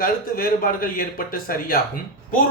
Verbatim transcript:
கருத்து வேறுபாடுகள் ஏற்பட்டு சரியாகும்.